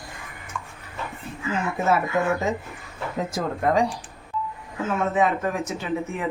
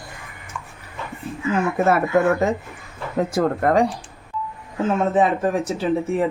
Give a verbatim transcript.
നമുക്കിത് അടുപ്പിലോട്ട് വെച്ച് കൊടുക്കാവേ. അപ്പം നമ്മളിത് അടുപ്പ് വെച്ചിട്ടുണ്ട്. തീ